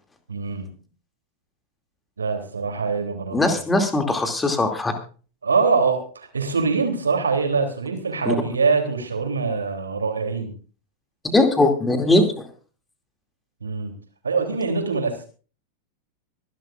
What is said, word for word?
إمم. لأ الصراحة يعني ما ناس أعرفهاش. ناس متخصصة ف آه، آه. السوريين بصراحة إيه، لأ السوريين في الحلويات والشاورما رائعين. مهنتهم، مهنتهم. إمم. أيوه دي مهنتهم الأس